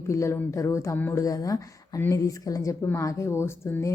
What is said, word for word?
పిల్లలు ఉంటారు, తమ్ముడు కదా అన్నీ తీసుకెళ్ళని చెప్పి మాకే పోస్తుంది.